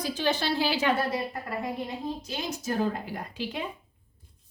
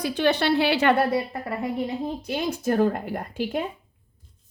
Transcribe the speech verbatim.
Situation है ज़्यादा देर तक रहेगी नहीं, चेंज जरूर आएगा, ठीक है।